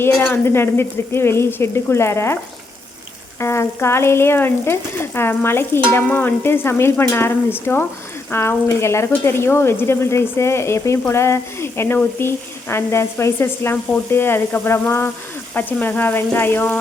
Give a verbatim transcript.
இதெல்லாம் வந்து நடந்துகிட்ருக்கு வெளியே ஷெட்டுக்குள்ளார. காலையிலேயே வந்துட்டு மழைக்கு இதமாக வந்துட்டு சமையல் பண்ண ஆரம்பிச்சிட்டோம். உங்களுக்கு எல்லாேருக்கும் தெரியும், வெஜிடபிள் ரைஸு எப்பயும் போல் எண்ணெய் ஊற்றி அந்த ஸ்பைசஸ்லாம் போட்டு அதுக்கப்புறமா பச்சை மிளகாய், வெங்காயம்